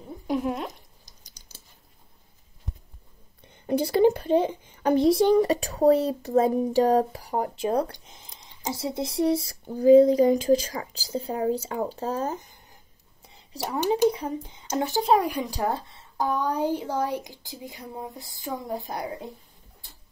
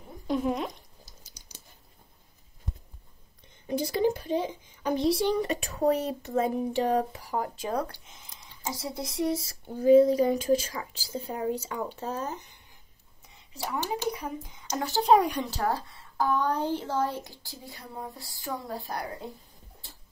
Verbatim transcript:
Mm-hmm. I'm just going to put it, I'm using a toy blender pot jug. And so this is really going to attract the fairies out there. Because I want to become, I'm not a fairy hunter, I like to become more of a stronger fairy.